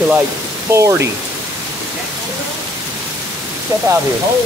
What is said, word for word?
to like forty. Step out here.